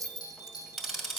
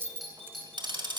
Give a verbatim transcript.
(no speech)